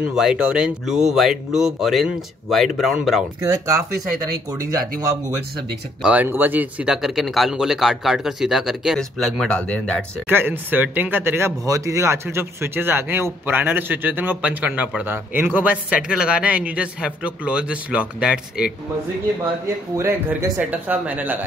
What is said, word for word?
White orange, blue white blue, orange white brown brown. इसके अंदर काफी सारी तरह की कोडिंग्स आती है, वो आप गूगल से सब देख सकते हैं। और इनको बस सीधा करके निकालने को ले, काट काट कर सीधा करके इस प्लग में डाल दें, दैट्स इट। इंसर्टिंग का तरीका बहुत ईजी है। आजकल जो स्विचेस आ गए हैं वो पुराने वाले स्विच होते हैं, उनको पंच करना पड़ता है। इनको बस सेट कर लगाना है and you just have to close this lock, that's it. मजे की बात ये पूरे घर के सेटअप सब मैंने लगाया।